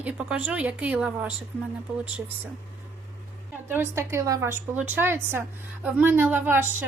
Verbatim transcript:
І покажу, який лавашик в мене получився. Ось такий лаваш виходить. В мене лаваш